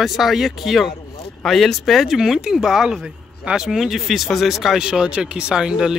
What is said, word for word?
Vai sair aqui, ó. Aí eles perdem muito embalo, velho. Acho muito difícil fazer o sky shot aqui saindo dali.